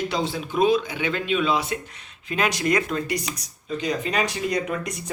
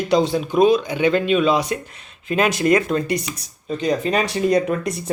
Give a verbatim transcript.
thousand crore revenue loss in financial year twenty-six. Okay, financial year twenty-six